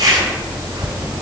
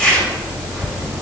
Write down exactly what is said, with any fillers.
(no speech)